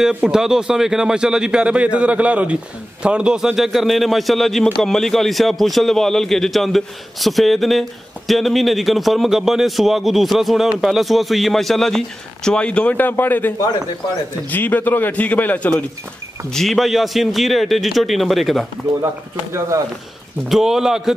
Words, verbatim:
पुट्ठा दोस्तों वेखना माशाल्लाह जी प्यारे भाई इतने जरा खिलारो जी थान दोस्तों चेक करने ने माशाल्लाह जी मुकम्मल ही काली स्याह फुशल वाल हल्के जे चंद सफेद ने तीन महीने की कन्फर्म गब्बा ने सुआ को दूसरा सोना हुन पहला सुआ सुई है माशाल्लाह जी चवाई दोवें टाइम पहाड़े थे पहाड़े थे पहाड़े थे जी बेहतर हो गया ठीक है भाई ला चलो जी जी भाई यासीन की रेट है जी छोटी नंबर एक दा दो लाख पचवंजा हजार दो लाख